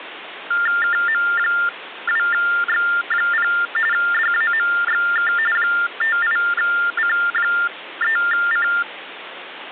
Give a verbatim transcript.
(no speech)